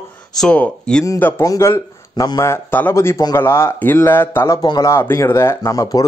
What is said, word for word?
so இந்த பொங்கல் நம்ம தளபதி பொங்கலா இல்லை தலை பொங்கலா அப்படிங்கிறத நம்ம பொறுத்து